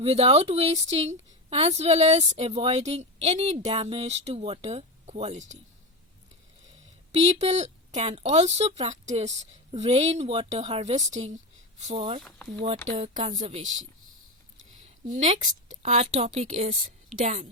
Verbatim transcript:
without wasting as well as avoiding any damage to water quality. People can also practice rainwater harvesting for water conservation. Next, our topic is dams.